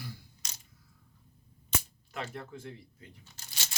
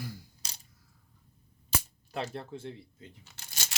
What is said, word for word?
Так, дякую за відповідь.